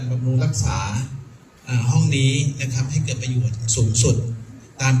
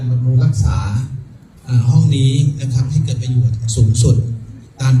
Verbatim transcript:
บำรุงรักษาห้องนี้นะครับให้เกิดประโยชน์สูงสุดตาม